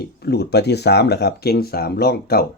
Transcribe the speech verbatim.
หลุดไปที่สามแหละครับเก่งสามร่องเก้า